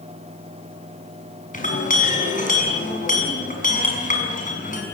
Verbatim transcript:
(no speech)